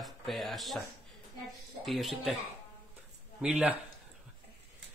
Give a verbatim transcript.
F P S. Tiedä sitten millä